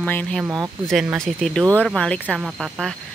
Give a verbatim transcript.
main hemok. Zen masih tidur, Malik sama papa